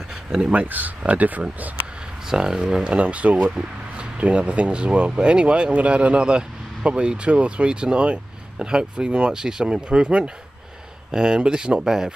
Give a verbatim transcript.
and it makes a difference. So, uh, and I'm still doing other things as well. But anyway, I'm going to add another probably two or three tonight, and hopefully we might see some improvement. And but this is not bad.